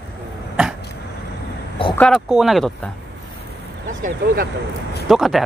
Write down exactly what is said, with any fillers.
ここからこう投げとった。確かに遠かったもん。遠かったやろ。